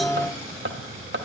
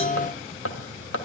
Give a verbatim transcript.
(no speech)